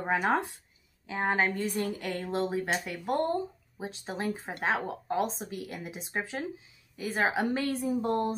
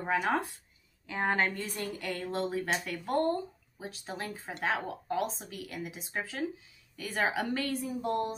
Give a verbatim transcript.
runoff. And I'm using a Lowly Veffe bowl, which the link for that will also be in the description. These are amazing bowls.